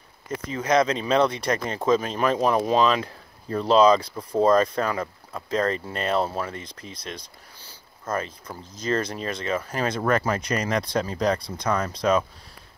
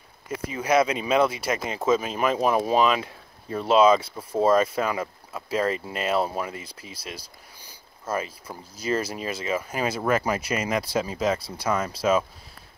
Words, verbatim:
if you have any metal detecting equipment, you might want to wand your logs before. I found a, a buried nail in one of these pieces, probably from years and years ago. Anyways, it wrecked my chain. That set me back some time. So